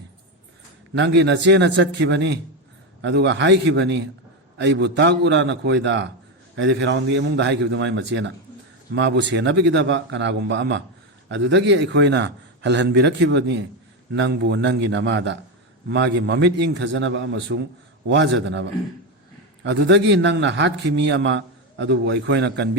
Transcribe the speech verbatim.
ꯅꯪꯒꯤ ꯅꯆꯦꯅ ꯆꯠꯈꯤꯕꯅꯤ ꯑꯗꯨꯒ ꯍꯥꯏꯈꯤꯕꯅꯤ ꯑꯩꯕꯨ ꯇꯥꯛꯎꯔꯥ ꯅꯈꯣꯏꯗ ꯍꯥꯏꯗꯤ ꯐꯤꯔꯥꯎꯟꯒꯤ ꯏꯃꯨꯡꯗ ꯍꯥꯏꯈꯤꯕꯗꯨ ꯃꯥꯏ ꯃꯆꯦꯅ ꯃꯥꯕꯨ ꯁꯦꯟꯅꯕꯤꯒꯗꯕ ꯀꯅꯥꯒꯨꯝꯕ ꯑꯃ ꯑꯗꯨꯗꯒꯤ ꯑꯩꯈꯣꯏꯅ ꯍꯜꯍꯟꯕꯤꯔꯛꯈꯤꯕꯅꯤ ꯅꯪꯕꯨ ꯅꯪꯒꯤ ꯅꯃꯥꯗ ꯃꯥꯒꯤ ꯃꯃꯤꯠ ꯏꯪꯊꯖꯅꯕ ꯑꯃꯁꯨꯡ ꯋꯥꯖꯗꯅꯕ ꯑꯗꯨꯗꯒꯤ ꯅꯪꯅ ꯍꯥꯠꯈꯤ ꯃꯤ ꯑꯃ ꯑꯗꯨꯕꯨ ꯑꯩꯈꯣꯏꯅ ꯀꯟꯕꯤ